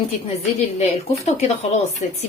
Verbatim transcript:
انت تنزلي الكفته وكده خلاص تسيبي